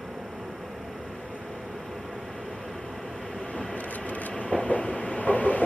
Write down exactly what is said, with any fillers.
(no speech)